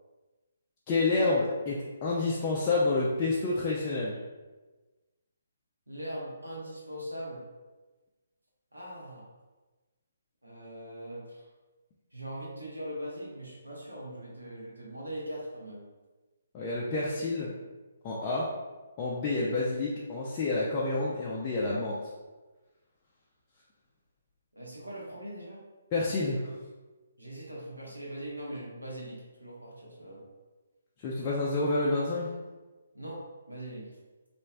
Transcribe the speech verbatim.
Quelle herbe est indispensable dans le pesto traditionnel? L'herbe indispensable. Ah, euh, pff, j'ai envie de te dire le basique, mais je suis pas sûr, donc je vais te, je vais te demander les quatre quand même. Alors, il y a le persil en A, en B, il y a le basilic, en C, il y a la coriandre et en D, il y a la menthe. Euh, c'est quoi le premier déjà? Persil, J'hésite entre persil et basilic. Non, mais basilic, toujours partir sur le... tu veux que je te fasse un zéro virgule vingt-cinq? Non, basilic.